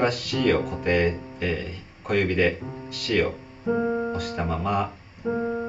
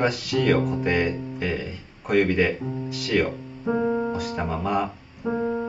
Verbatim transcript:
C を固定、えー、小指で C を押したまま